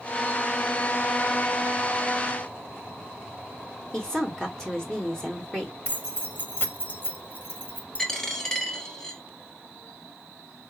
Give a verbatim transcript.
He sunk up to his knees in the creek.